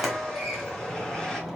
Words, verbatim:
(no speech)